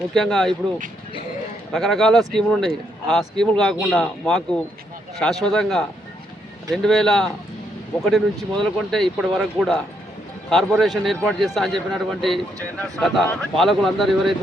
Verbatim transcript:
ముఖ్యంగా ఇప్పుడు రకరకాల స్కీములు ఉన్నాయి. ఆ స్కీములు కాకుండా మాకు శాశ్వతంగా రెండు వేల ఒకటి నుంచి మొదలుకొంటే ఇప్పటి వరకు కూడా కార్పొరేషన్ ఏర్పాటు చేస్తా అని చెప్పినటువంటి గత పాలకులందరూ ఎవరైతే